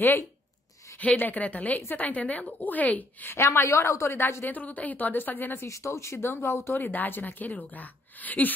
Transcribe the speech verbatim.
Rei. Rei decreta lei. Você tá entendendo? O rei é a maior autoridade dentro do território. Deus está dizendo assim, estou te dando autoridade naquele lugar.